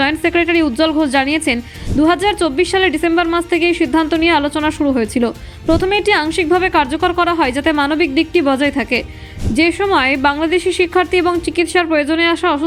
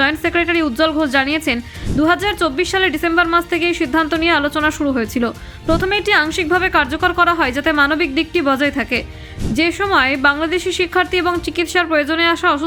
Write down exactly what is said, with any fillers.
Joint secretary উজ্জ্বল ঘোষ জানিয়েছেন, দু হাজার চব্বিশ সালের ডিসেম্বর মাস থেকে এই সিদ্ধান্ত নিয়ে আলোচনা শুরু হয়েছিল। প্রথমে এটি আংশিকভাবে কার্যকর করা হয় যাতে মানবিক দিকটি বজায় থাকে। যে সময় বাংলাদেশি শিক্ষার্থী এবং চিকিৎসার প্রয়োজনে আসা